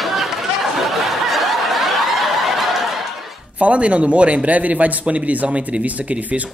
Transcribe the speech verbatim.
Falando em Nando Moura, em breve ele vai disponibilizar uma entrevista que ele fez